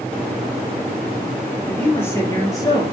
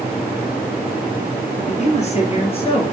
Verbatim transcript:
You will sit here and sew.